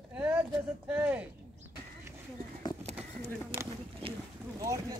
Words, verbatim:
ए जैसे थे और के